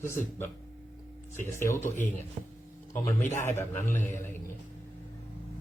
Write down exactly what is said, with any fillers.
รู้สึกแบบเสียเซลล์ตัวเองอ่ะเพราะมันไม่ได้แบบนั้นเลยอะไรอย่างเงี้ย